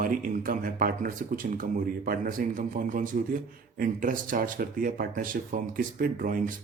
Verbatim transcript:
हमारी इनकम है, पार्टनर से कुछ इनकम हो रही है। पार्टनर से इनकम कौन कौन सी होती है? इंटरेस्ट चार्ज करती है पार्टनरशिप फर्म, किस पे? ड्राइंग्स